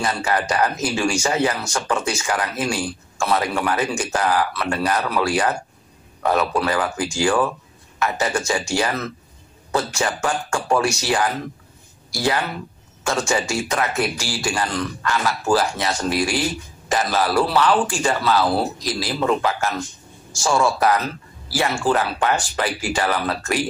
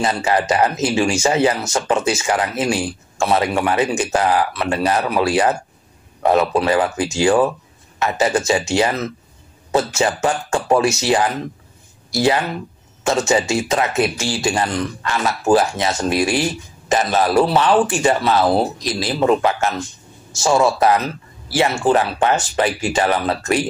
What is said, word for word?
dengan keadaan Indonesia yang seperti sekarang ini. Kemarin-kemarin kita mendengar, melihat, walaupun lewat video, ada kejadian pejabat kepolisian yang terjadi tragedi dengan anak buahnya sendiri, dan lalu mau tidak mau ini merupakan sorotan yang kurang pas baik di dalam negeri